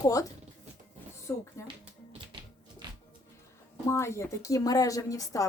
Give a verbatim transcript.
Кот, сукня, має такі мережевні вставки.